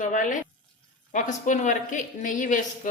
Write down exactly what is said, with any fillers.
వేసుకోవాలి. ఒక స్పూన్ వరకు నెయ్యి వేసుకోవాలి.